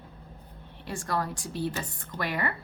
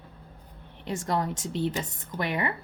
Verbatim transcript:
is going to be the square.